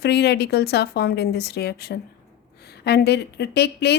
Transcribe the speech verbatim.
free radicals are formed in this reaction, and they take place